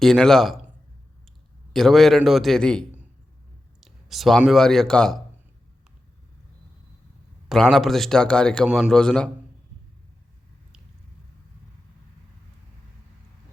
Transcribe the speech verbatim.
ఈ నెల ఇరవై రెండవ తేదీ స్వామివారి యొక్క ప్రాణప్రతిష్ఠా కార్యక్రమం రోజున